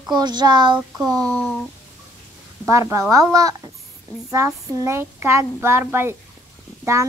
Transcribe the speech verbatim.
жалко. Барба Лала засне как Барба